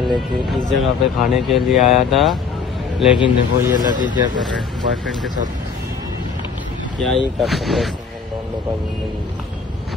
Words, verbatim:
लेकिन इस जगह पे खाने के लिए आया था, लेकिन देखो ये लड़की क्या कर रहे हैं बॉयफ्रेंड के साथ। क्या ही कर सकते हैं लोग का जिंदगी।